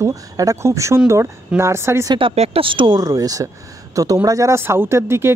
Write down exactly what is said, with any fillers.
কিন্তু একটা খুব সুন্দর নার্সারি সেটআপে একটা স্টোর রয়েছে। তো তোমরা যারা সাউথের দিকে